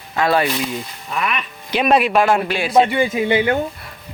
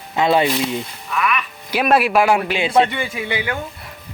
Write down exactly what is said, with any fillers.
હાલો આવી કેમ બાકી પાડાની પ્લેયર છે બાજુ છે લઈ લેવું